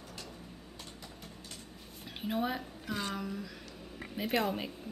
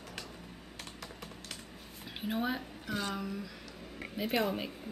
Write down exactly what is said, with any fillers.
You know what? Um, maybe I'll make